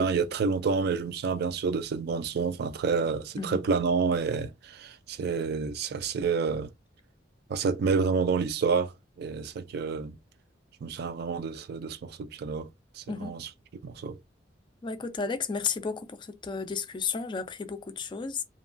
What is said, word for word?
il y a très longtemps, mais je me souviens bien sûr de cette bande son. Enfin, très, euh, c'est très planant et c'est c'est assez. Euh, enfin, ça te met vraiment dans l'histoire. Et c'est vrai que je me souviens vraiment de ce, de ce morceau de piano. C'est Mhm. vraiment un super morceau. Bah, écoute, Alex, merci beaucoup pour cette euh, discussion. J'ai appris beaucoup de choses.